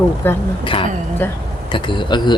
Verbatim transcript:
ถูกกันเนาะค่ะจ้ะก็คือก็คือ